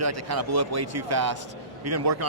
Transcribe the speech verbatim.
Project kind of blew up way too fast. We've been working on